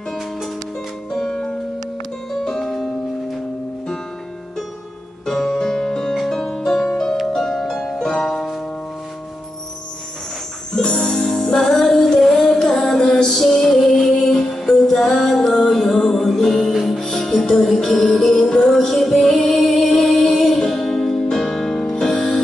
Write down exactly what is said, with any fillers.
まるで悲しい歌のように一人きりの日々